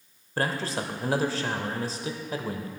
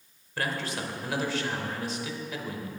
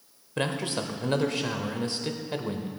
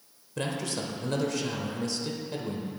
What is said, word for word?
But after supper another shower and a stiff head-wind